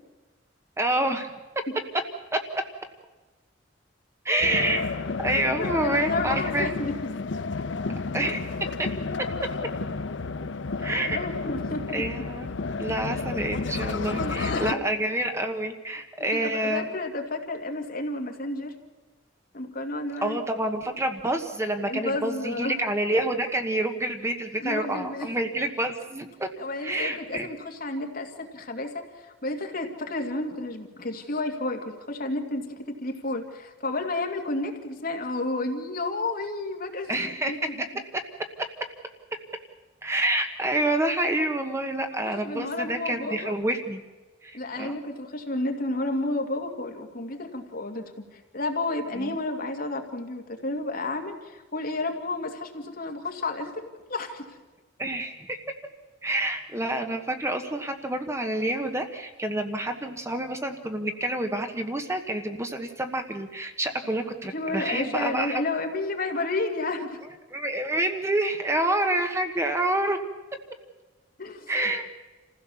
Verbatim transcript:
Oh. أيوه هو والله عارفاه. وإحساس نفس. أيوه. لا عسل إيه إن شاء الله. لأ جميل أوي. طب آآ فاكرة طب فاكرة الMSN والMessenger؟ لمّا كنا نقعد آه نبعت طبعًا، وفاكرة الBuzz لمّا كان الBuzz ييجي لِك على الياهو ده كان يرُج البيت، البيت يرُج هيُقع أمّا البيت. ييجي لِك Buzz. وبعدين هي كانت أصلًا بتخش على النت أساسًا في الخباثة، وبعدين فاكرة فاكرة زمان ما كناش ما كانش في WiFi كنتِ تخشي على النت تمسكي كارت التليفون، فعقبال ما يعمل connect تسمعي فاكرة الصوت ده؟ أيوه ده حقيقي والله، لأ أنا تخشي من الBuzz ورا ده ماما كان وبابا بيخوّفني. لأ أنا آه. لازم كنت باخش من النت من ورا ماما وبابا هو والكمبيوتر كان في أوضتهم، لأ بابا يبقى نايم إمم. وأنا بابقى عايزة أقعد على الكمبيوتر، فأنا بابقى أعمل وأقول إيه يا رب ماما ما يصحاش من صوتي وأنا باخش على الإنترنت. لأ أنا فاكرة أصلًا حتى برضه على الياهو ده كان لمّا حد من صحابي مثلًا كنا بنتكلم ويبعت لي بوسة، كانت البوسة دي تسمّع في الشقة كلها كنت بت باخاف بقى بقى حد اللي هو مين اللي بقى وريني م مين دي؟ إعارة يا حاجة إعارة.